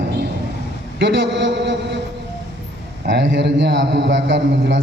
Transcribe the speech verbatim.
Duduk. Akhirnya Abu Bakar menjelaskan